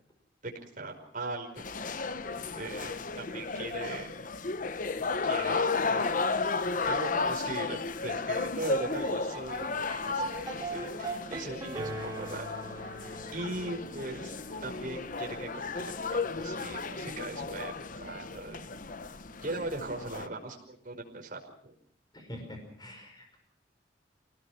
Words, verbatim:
de que está mal, este, también quiere, quiere decir, dice niños como verdad. Y pues también quiere que significa eso. Quiere varias cosas, la verdad, no sé por dónde empezar.